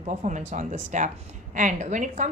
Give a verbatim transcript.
performance on this tab. And when it comes